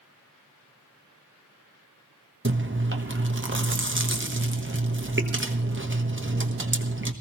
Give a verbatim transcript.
(no speech)